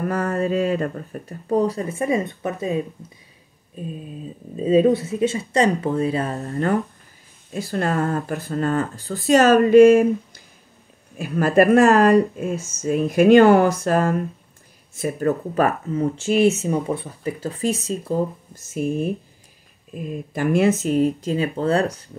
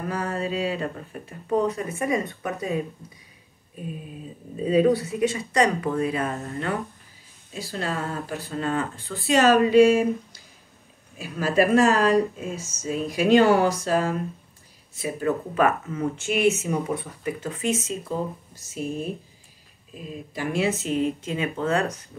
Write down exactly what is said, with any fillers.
la madre, la perfecta esposa, le sale en su parte de, eh, de, de luz, así que ella está empoderada, ¿no? Es una persona sociable, es maternal, es ingeniosa, se preocupa muchísimo por su aspecto físico, sí. Eh, también si tiene poder,